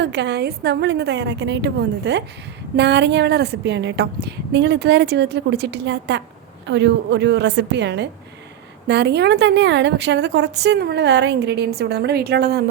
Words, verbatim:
Guys, നമ്മൾ ഇന്ന് തയ്യാറാക്കാനായിട്ട് പോകുന്നത് നാരങ്ങ വെള്ളം റെസിപ്പിയാണ് കേട്ടോ. നിങ്ങൾ ഇതുവരെ ജീവിതത്തിൽ കുടിച്ചിട്ടില്ലാത്ത ഒരു ഒരു റെസിപ്പിയാണ്. നാരങ്ങ വെള്ളം തന്നെയാണ്, പക്ഷേ അതിനകത്ത് കുറച്ച് നമ്മൾ വേറെ ഇൻഗ്രീഡിയൻസ് കൂടെ നമ്മുടെ വീട്ടിലുള്ള